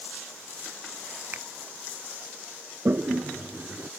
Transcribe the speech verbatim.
(no speech)